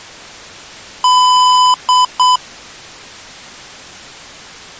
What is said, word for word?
(no speech)